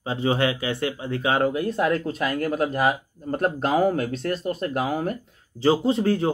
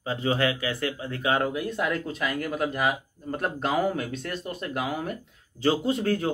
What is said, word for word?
पर जो है कैसे अधिकार होगा, ये सारे कुछ आएंगे। मतलब जहाँ मतलब गाँव में, विशेष तौर से गाँव में जो कुछ भी जो